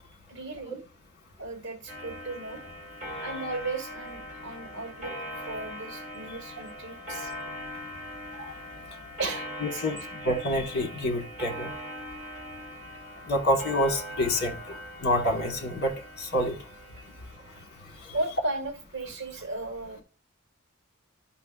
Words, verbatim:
Really? Uh, that's good to know. I'm always on, on outlook for these news retreats. You should definitely give it a go. The coffee was decent too. Not amazing, but solid. What kind of pastries uh,